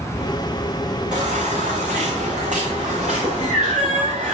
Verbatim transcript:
(no speech)